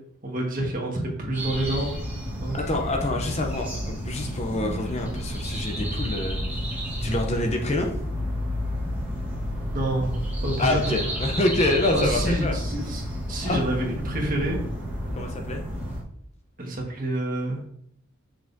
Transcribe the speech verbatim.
On va dire qu'il rentrait plus dans les dents. Non. Attends, attends, juste avant, juste pour euh, revenir un peu sur le sujet des poules, euh, tu leur donnais des prénoms? Non. Okay. Ah ok, ok, non ça va. Si, si, si ah. J'en avais une préférée. Comment elle s'appelait? Elle s'appelait... Euh...